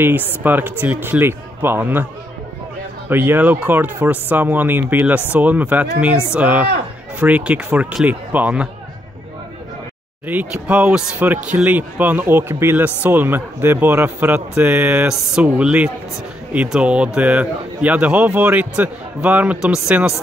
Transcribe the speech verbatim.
Frispark till Klippan. A yellow card for someone in Billesholm. That means a free kick for Klippan. Rickpaus för Klippan och Billesholm. Det är bara för att det är soligt idag. Det, ja, det har varit varmt de senaste